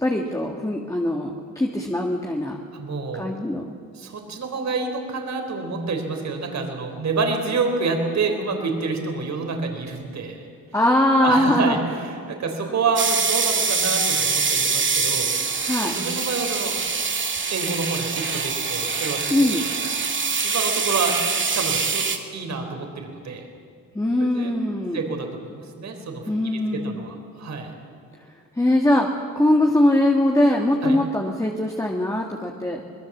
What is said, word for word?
ぱりと、ふんあの、切ってしまうみたいなあ、もう、感じの。そっちの方がいいのかなとも思ったりしますけど、なんかその、粘り強くやってうまくいってる人も世の中にいるんで、あ、はい。ああ。なんかそこはどうなのかなとも思っていますけど、はい。自分の場合はその、英語の方でずっとできて、それはすごくうん。今のところは多分いいなと思ってるので、うーこれで成ん。功だと思いますね、そのうー身につけたのん。は。はい。へえ、じゃあ、今後その英語でもっとはい。もっとあの成長したいなとかって